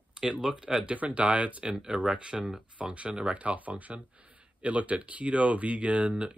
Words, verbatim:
It looked at different diets and erection function, erectile function. It looked at keto, vegan,